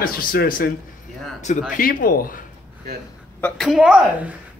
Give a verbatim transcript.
Mister Surison. Yeah. To the Hi. people. Good. Uh, come on.